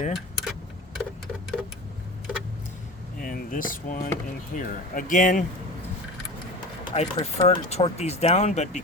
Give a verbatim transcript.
here. And this one in here. Again, I prefer to torque these down, but